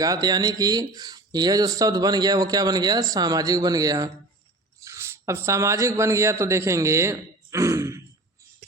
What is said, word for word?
तो यानी कि यह जो शब्द बन गया वो क्या बन गया, सामाजिक बन गया। अब सामाजिक बन गया तो देखेंगे